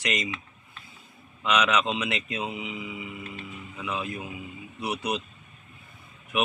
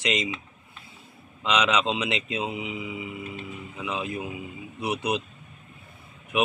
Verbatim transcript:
same para connect yung ano yung Bluetooth. So